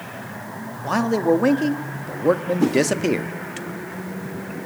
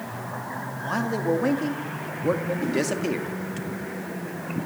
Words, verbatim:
While they were winking, the workmen disappeared.